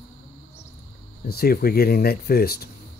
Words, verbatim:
and see if we're getting that first.